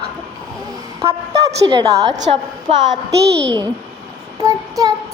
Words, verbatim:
பத்தாச்சுலடா chapati.